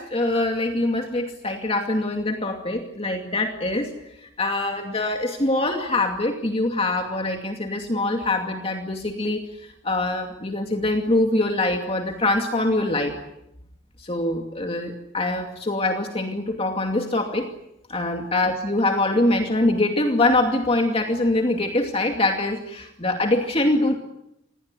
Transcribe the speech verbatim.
uh, like you must be excited after knowing the topic. Like that is uh, the small habit you have, or I can say the small habit that basically uh, you can say the improve your life or the transform your life. So uh, I have, so I was thinking to talk on this topic. And as you have already mentioned, a negative one of the point that is in the negative side, that is the addiction to